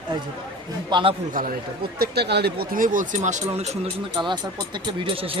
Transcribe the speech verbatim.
এই যে পানা ফুল কালার, এটা প্রত্যেকটা কালারই প্রথমেই বলছি মাশাআল্লাহ অনেক সুন্দর সুন্দর কালার আছে। আর প্রত্যেকটা ভিডিও শেষে